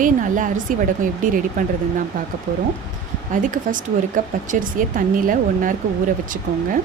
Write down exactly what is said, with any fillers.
ஒரே நாளில் அரிசி வடகம் எப்படி ரெடி பண்ணுறதுன்னு தான் பார்க்க போகிறோம். அதுக்கு ஃபஸ்ட் ஒரு கப் பச்சரிசியை தண்ணியில் ஒன் ஹவருக்கு ஊற வச்சுக்கோங்க.